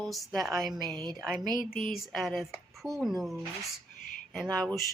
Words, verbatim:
that I made. I made these out of pool noodles, and I will show